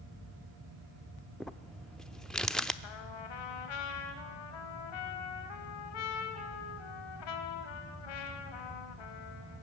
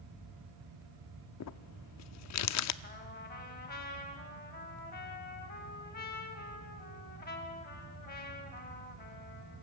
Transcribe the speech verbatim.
(no speech)